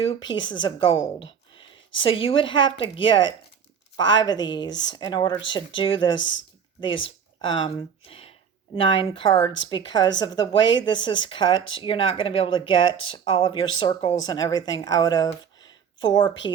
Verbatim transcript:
two pieces of gold. So you would have to get five of these in order to do this, these um, nine cards, because of the way this is cut. You're not going to be able to get all of your circles and everything out of four pieces.